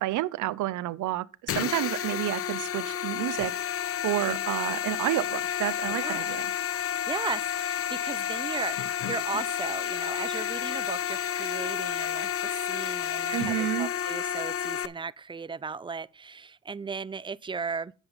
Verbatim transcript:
if I am g out going on a walk, sometimes maybe I could switch music for, uh, an audiobook. That's I like that idea. Yes, because then you're you're also, you know, as you're reading a book, you're creating and like the scene in your head as well Mhm. too, so it's using that creative outlet. And then if you're